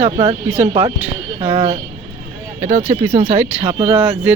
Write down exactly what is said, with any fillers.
আপনার পিছন পার্ট, এটা হচ্ছে পিছন সাইড। আপনারা যে